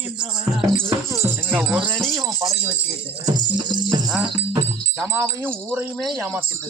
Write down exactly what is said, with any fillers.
ஒரு அணியும் அவன் படகி வச்சுக்கிட்டு ஜமாவையும் ஊரையுமே ஏமாத்திட்டு